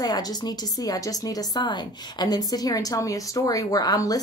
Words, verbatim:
say, I just need to see, I just need a sign, and then sit here and tell me a story where I'm listening